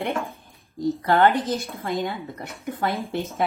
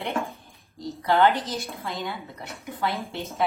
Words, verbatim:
ಈ ಕಾಡಿಗೆ ಎಷ್ಟು ಫೈನ್ ಆಗಬೇಕು ಅಷ್ಟು ಫೈನ್ ಪೇಸ್ಟ್